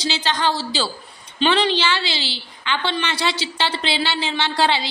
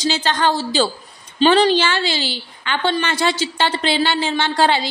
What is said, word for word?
रचनेचा हा उद्योग. म्हणून यावेळी आपण माझ्या चित्तात प्रेरणा निर्माण करावी